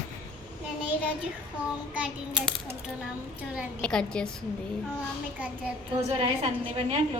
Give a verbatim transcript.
నేను ఈరోజు home cutting చేసుకుంటున్నాము చూడండి కట్ చేస్తుంది మమ్మీ కట్ చేస్తుంది రోజు రైస్ అన్ని